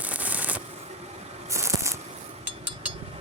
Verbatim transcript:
(no speech)